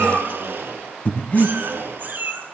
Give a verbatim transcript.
(no speech)